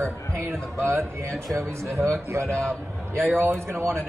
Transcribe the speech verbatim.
Pain in the butt, the anchovies, the hook, but um, yeah, you're always going to want to